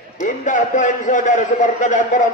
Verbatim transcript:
Tindak poin saudara supporter dan